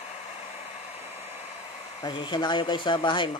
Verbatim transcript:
Pasensya na kayo guys sa bahay.